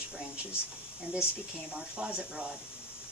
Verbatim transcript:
branches, and this became our closet rod.